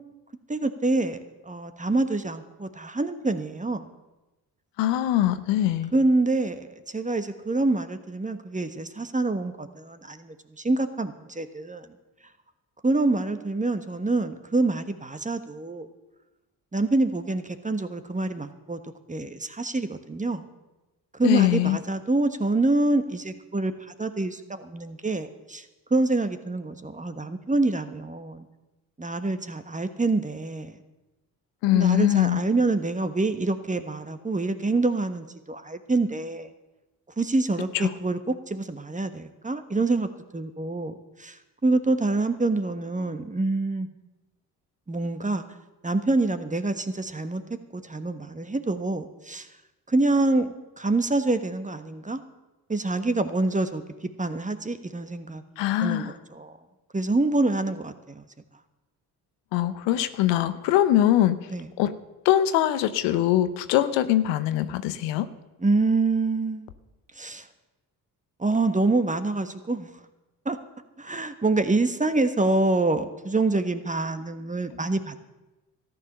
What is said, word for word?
그때그때 어 담아 두지 않고 다 하는 편이에요. 아 네. 근데 제가 이제 그런 말을 들으면 그게 이제 사사로운 거든 아니면 좀 심각한 문제든 그런 말을 들으면 저는 그 말이 맞아도 남편이 보기에는 객관적으로 그 말이 맞고 또 그게 사실이거든요. 그 말이 네. 맞아도 저는 이제 그거를 받아들일 수가 없는 게 그런 생각이 드는 거죠. '아 남편이라면 나를 잘 알 텐데 나를 잘 음. 알면은 내가 왜 이렇게 말하고 왜 이렇게 행동하는지도 알 텐데 굳이 저렇게 그쵸. 그거를 꼭 집어서 말해야 될까?' 이런 생각도 들고 그리고 또 다른 한편으로는 음 뭔가 남편이라면 내가 진짜 잘못했고 잘못 말을 해도 그냥 감싸 줘야 되는 거 아닌가? 왜 자기가 먼저 저렇게 비판을 하지? 이런 생각이 드는 아. 거죠. 그래서 흥분을 하는 것 같아요, 제가. 아 그러시구나. 그러면 네. 어떤 상황에서 주로 부정적인 반응을 받으세요? 음. 어 너무 많아 가지고 뭔가 일상에서 부정적인 반응을 많이 받